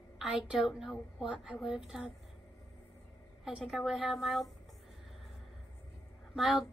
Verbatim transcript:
I don't know what I would have done. I think I would have mild, mild